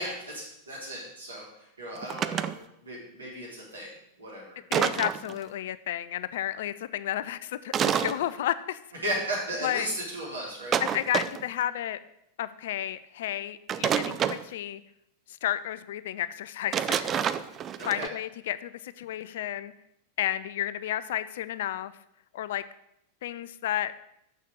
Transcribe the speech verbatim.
that's that's it. So you know, I don't know. Maybe, maybe it's a thing. Whatever. It's absolutely a thing, and apparently it's a thing that affects the, the two of us. Yeah, at like, least the two of us, right? I, I got into the habit of, okay, hey, you're getting twitchy, start those breathing exercises. Find okay. a way to get through the situation, and you're going to be outside soon enough. Or like things that